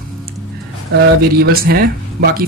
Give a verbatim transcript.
variables हैं, बाकी